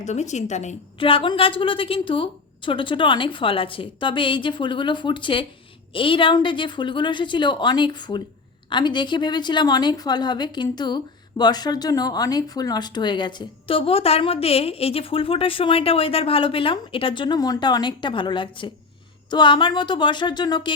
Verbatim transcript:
একদমই চিন্তা নেই। ড্রাগন গাছগুলোতে কিন্তু ছোট ছোট অনেক ফল আছে, তবে এই যে ফুলগুলো ফুটছে, এই রাউন্ডে যে ফুলগুলো এসেছিলো অনেক ফুল, আমি দেখে ভেবেছিলাম অনেক ফল হবে, কিন্তু বর্ষার জন্য অনেক ফুল নষ্ট হয়ে গেছে। তবুও তার মধ্যে এই যে ফুল ফোটার সময়টা ওয়েদার ভালো পেলাম, এটার জন্য মনটা অনেকটা ভালো লাগছে। তো আমার মতো বর্ষার জন্য কে